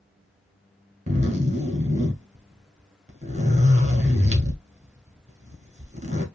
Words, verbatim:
(no speech)